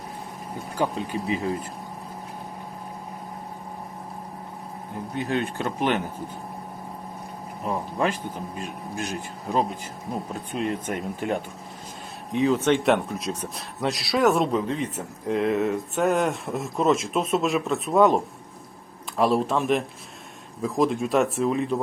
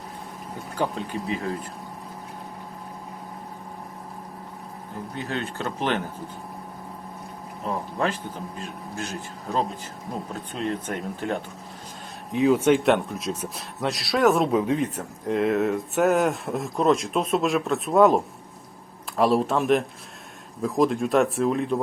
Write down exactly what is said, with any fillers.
Тут капельки бігають. Бігають краплини тут. О, бачите, там біжить, робить, ну, працює цей вентилятор. І оцей тен включився. Значить, що я зробив? Дивіться, це, коротше, то все вже працювало, але там, де виходить ота цеолітова